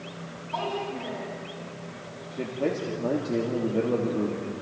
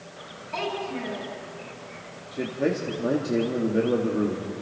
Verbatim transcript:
She had placed a playing table in the middle of the room.